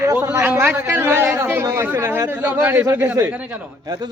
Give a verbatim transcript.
মাছ কেন হয় এসে গেছে